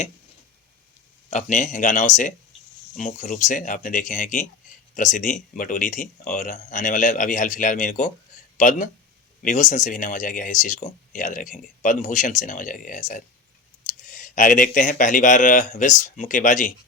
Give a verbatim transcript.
अपने गानों से मुख्य रूप से आपने देखे हैं कि प्रसिद्धि बटोरी थी और आने वाले अभी हाल फिलहाल में इनको पद्म विभूषण से भी नवाजा गया है। इस चीज़ को याद रखेंगे, पद्म भूषण से नवाजा गया है शायद। आगे देखते हैं, पहली बार विश्व मुक्केबाजी